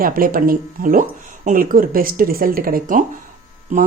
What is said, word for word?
Apply பண்ணினாலும் உங்களுக்கு ஒரு பெஸ்ட் ரிசல்ட் கிடைக்கும்.